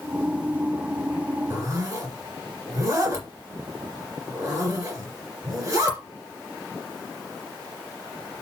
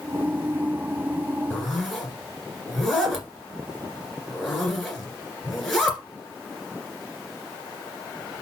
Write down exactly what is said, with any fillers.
(no speech)